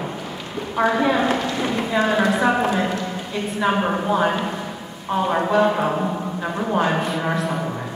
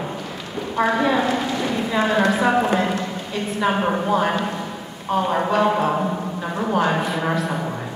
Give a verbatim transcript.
Our hymn can be found in our supplement. It's number one. All are welcome. Number one in our supplement.